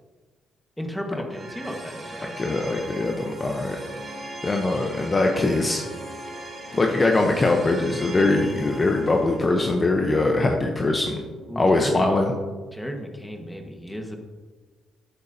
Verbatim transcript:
Interpretive dance, you know what that is, right? I get it, I get it. Alright. Then uh, in that case, like a guy called Mikal Bridges, a very, he's a very bubbly person, very uh, happy person, always smiling. Jared McCain, baby, he is a